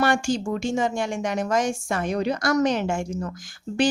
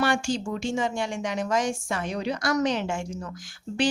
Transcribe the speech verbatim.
മധി booty എന്ന് പറഞ്ഞാൽ എന്താണ്? വയസ്സായ ഒരു അമ്മയുണ്ടായിരുന്നു.